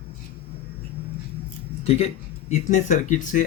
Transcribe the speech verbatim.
ठीक है, इतने सर्किट से